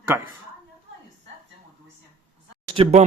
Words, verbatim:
Кайф.